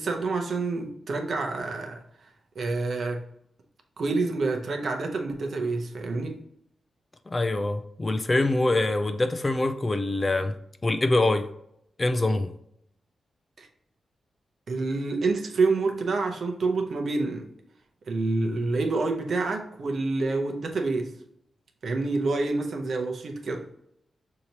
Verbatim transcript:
بتستخدمه عشان ترجع كويريز، ترجع داتا من الداتابيس، فاهمني؟ ايوه، والفريم والداتا فريم ورك وال والاي بي اي ايه نظامهم؟ الانتيتي فريم ورك ده عشان تربط ما بين الاي بي اي بتاعك والداتابيس، فاهمني؟ اللي هو ايه، مثلا زي وسيط كده.